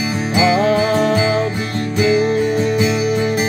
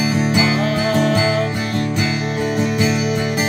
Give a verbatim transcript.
(no speech)